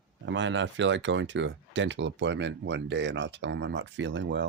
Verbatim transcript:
I might not feel like going to a dental appointment one day, and I'll tell them I'm not feeling well.